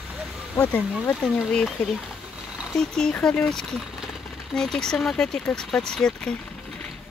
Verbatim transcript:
Вот они, вот они выехали. Такие холечки на этих самокатиках с подсветкой.